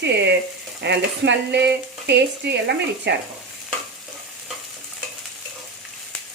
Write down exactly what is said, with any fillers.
அந்த smell taste எல்லாமே ரிச்சாக இருக்கும்.